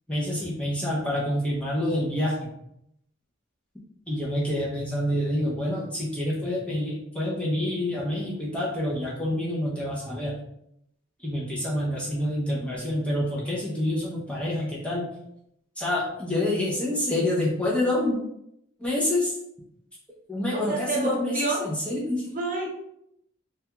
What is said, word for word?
Me dice sí, me dice "Ah, para confirmar lo del viaje". Y yo me quedé pensando y le digo, bueno, si quieres puedes venir, puedes venir a México y tal, pero ya conmigo no te vas a ver. Y me empieza a mandar signos de interrogación, pero ¿por qué si tú y yo somos pareja? ¿Qué tal? O sea, yo le dije, ¿es en serio? Después de dos meses, un mes, O o sea, te casi dos meses, rompió. ¿en serio? Bye.